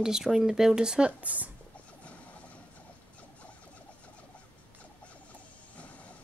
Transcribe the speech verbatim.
destroying the builders' huts.